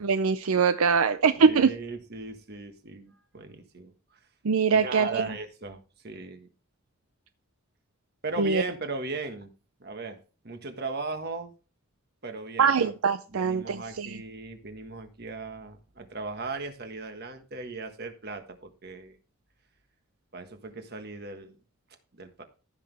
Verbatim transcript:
Buenísimo, cabal. Sí, sí, sí, sí, buenísimo. Y Mira que a nada, mí, eso, sí. Pero sí, bien, pero bien. A ver, mucho trabajo, pero bien, ay, ¿no? bastante, Venimos sí. aquí, venimos aquí a, a trabajar y a salir adelante y a hacer plata, porque para eso fue que salí del, del, pa-